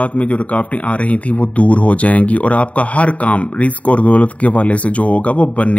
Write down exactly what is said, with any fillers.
साथ में जो रुकावटें आ रही थी वो दूर हो जाएंगी और आपका हर काम रिस्क और दौलत के हवाले से जो होगा वो बनने